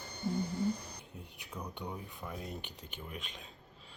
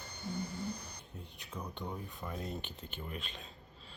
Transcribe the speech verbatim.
Угу. Яєчка готові, файненькі такі вийшли.